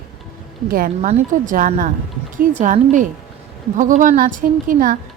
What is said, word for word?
জ্ঞান মানে তো জানা। কি জানবে? ভগবান আছেন কি না